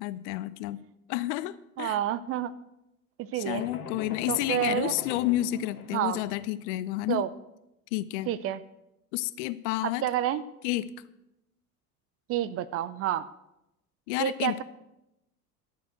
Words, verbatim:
हद है मतलब। हाँ हाँ, इसीलिए। चलो कोई ना, तो इसीलिए कह रही हूँ फिर स्लो म्यूजिक रखते हैं, वो ज्यादा हाँ, ठीक रहेगा, है ना। स्लो। ठीक है। ठीक है। उसके अब क्या बाद करें? केक। केक बताओ, हाँ। यार केक इन कैसा?